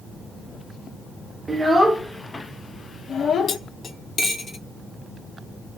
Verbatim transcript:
No. No.